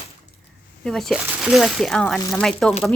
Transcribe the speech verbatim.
หรือว่าสิหรือว่าสิเอาอันน้ำไม้ต้มก็